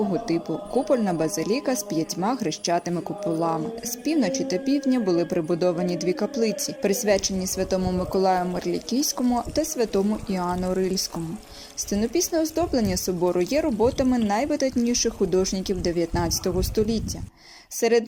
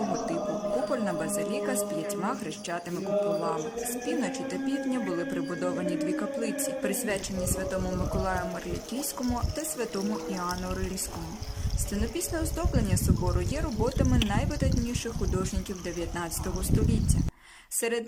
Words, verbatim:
типу, купольна базиліка з п'ятьма хрещатими куполами. З півночі та півдня були прибудовані дві каплиці, присвячені святому Миколаю Марлікійському та святому Іоанну Рильському. Стінописне оздоблення собору є роботами найвидатніших художників дев'ятнадцятого століття. Серед